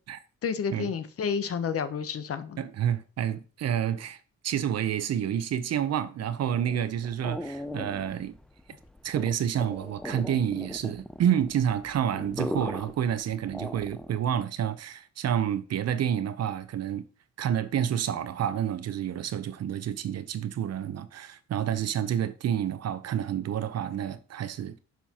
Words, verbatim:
对这个电影非常的了如指掌了。嗯嗯呃，其实我也是有一些健忘，然后那个就是说，呃，特别是像我我看电影也是经常看完之后，然后过一段时间可能就会会忘了。像像别的电影的话，可能看的遍数少的话，那种就是有的时候就很多就情节记不住了那种。然后但是像这个电影的话，我看了很多的话，那还是